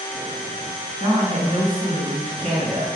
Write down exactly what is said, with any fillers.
Now I have no food, Canada.